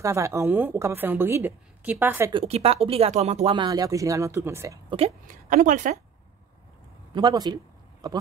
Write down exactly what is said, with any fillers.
travail en haut, ou capable faire un bride qui pas fait que qui pas obligatoirement trois mains en l'air que généralement tout le monde fait. OK? Ça nous va le faire. Nous pas le fil.